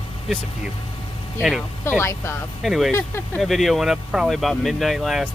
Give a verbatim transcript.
Just a few. You Any, know, the life of. Anyways, that video went up probably about midnight last